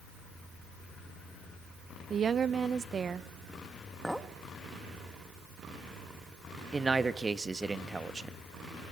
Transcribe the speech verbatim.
The younger man is there. In neither case is it intelligent.